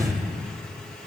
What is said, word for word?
(no speech)